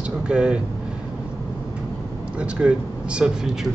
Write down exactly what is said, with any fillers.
Okay, that's good. Set feature.